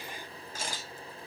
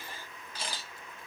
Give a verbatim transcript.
(no speech)